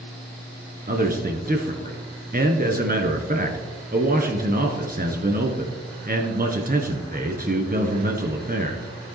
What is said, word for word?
Others think differently. And as a matter of fact, a Washington office has been opened and much attention paid to governmental affairs.